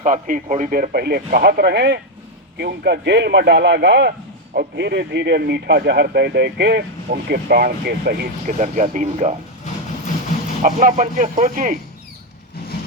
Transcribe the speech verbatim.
साथी थोड़ी देर पहले कहत रहे कि उनका जेल में डाला गा और धीरे धीरे मीठा जहर दे दे के उनके प्राण के शहीद के दर्जा दीन का। अपना पंचे सोची